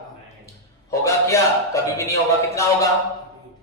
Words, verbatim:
होगा क्या? कभी भी नहीं होगा। कितना होगा?